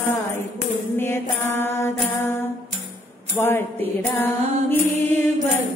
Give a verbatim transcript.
ആയി പുണ്യതാത വാഴ്ത്തിടാം